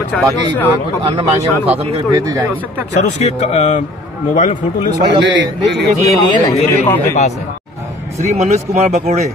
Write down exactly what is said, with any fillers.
बाकी जो अन्य मांगे वो शासन के भेज दी जाएंगी। सर उसकी मोबाइल में फोटो ले सकते हैं? ये लिए ना, ये पास है। श्री मनोज कुमार बकोड़े।